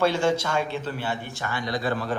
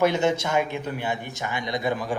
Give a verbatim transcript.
पहिले तर चहा घेतो मी आधी. चहा आणलेला गरमागरम